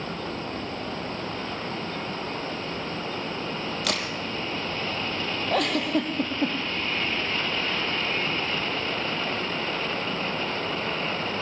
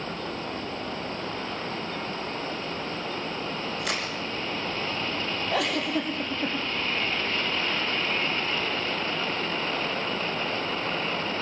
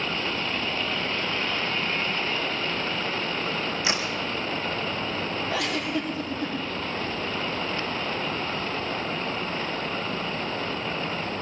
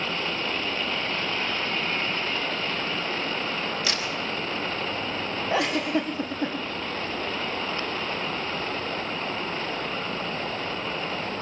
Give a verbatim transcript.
(no speech)